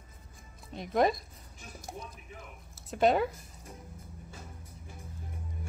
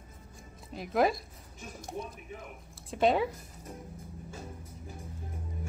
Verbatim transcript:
Are you good? Is it better?